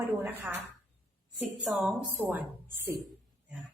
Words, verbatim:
มาดูนะคะสิบสองส่วนสิบ